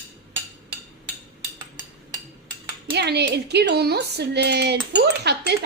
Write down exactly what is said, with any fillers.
يعني الكيلو ونص الفول حطيت